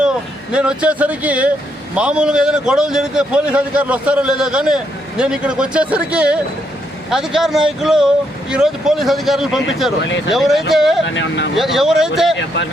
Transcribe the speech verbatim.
నేను వచ్చేసరికి మామూలుగా ఏదైనా గొడవలు జరిగితే పోలీస్ అధికారులు వస్తారో లేదో కానీ నేను ఇక్కడికి వచ్చేసరికి అధికార నాయకులు ఈరోజు పోలీస్ అధికారులు పంపించారు. ఎవరైతే ఎవరైతే